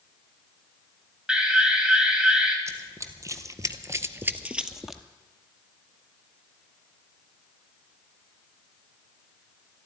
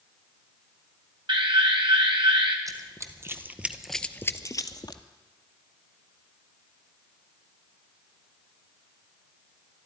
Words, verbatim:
(no speech)